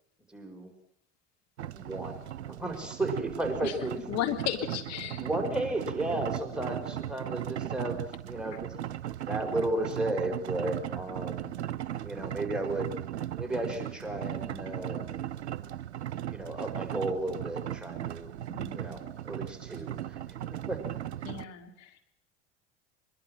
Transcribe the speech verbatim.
do one, honestly. If I, if I do one page. One page, yeah. Sometimes, sometimes I just have, you know, just that little to say. But, um, you know, maybe I would, maybe I should try and, uh, you know, up my goal a little bit and try and do, you know, at least two. Yeah.